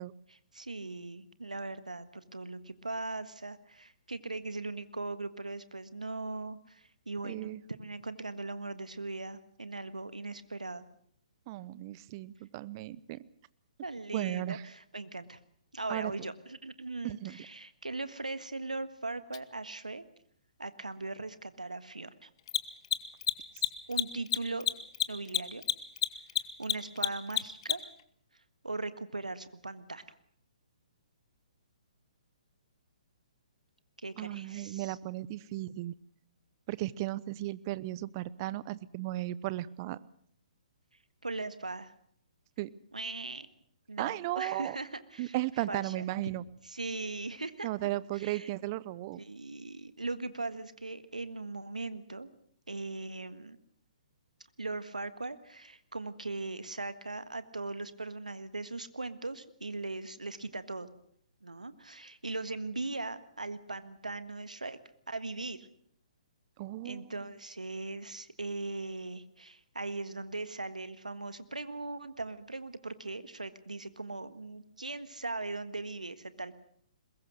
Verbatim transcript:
Sí, la verdad, por todo lo que pasa, que cree que es el único ogro, pero después no. Y bueno, Sí, termina encontrando el amor de su vida en algo inesperado. ay, sí, totalmente. Tan Bueno, lindo, ahora, me encanta. Ahora ahora voy yo. tú. ¿Qué le ofrece Lord Farquaad a Shrek a cambio de rescatar a Fiona? ¿Un título nobiliario? ¿Una espada mágica? ¿O recuperar su pantano? ¿Qué Ay, me la crees? pones difícil, porque es que no sé si él perdió su partano, así que me voy a ir por la espada. Por la espada. Sí. Ay, No. no, es el pantano, me Falla. imagino. Sí. No te lo puedo creer, ¿quién se lo robó? Sí. Lo que pasa es que en un momento em, Lord Farquaad como que saca a todos los personajes de sus cuentos y les, les quita todo, ¿no? Y los envía al pantano de Shrek a vivir. Oh, Entonces, eh, ahí es donde sale el famoso pregúntame, pregunte, porque Shrek dice como, "Mm, ¿quién sabe dónde vive ese tal